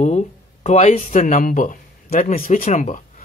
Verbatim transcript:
twice the number. That means which number?